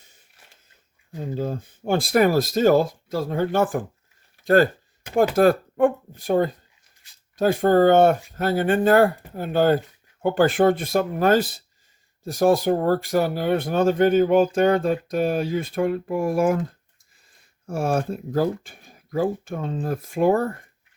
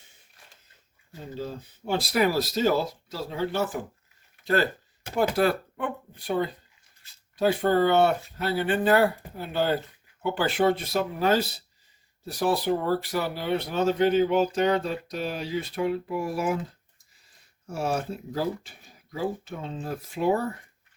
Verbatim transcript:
And uh, on stainless steel, doesn't hurt nothing. Okay, but, uh, oh, sorry. Thanks for uh, hanging in there, and I hope I showed you something nice. This also works on, uh, there's another video out there that uh, I use toilet bowl on. Uh, I think grout, grout on the floor.